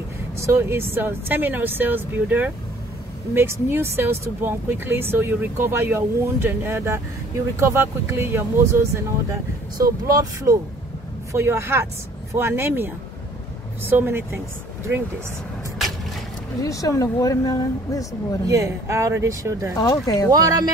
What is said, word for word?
So it's a terminal sales builder. It makes new cells to burn quickly, so you recover your wound and all that. You recover quickly your muscles and all that. So blood flow for your heart, for anemia, so many things. Drink this. Did you show them the watermelon? Where's the watermelon? Yeah, I already showed that. Oh, okay. okay. Watermelon.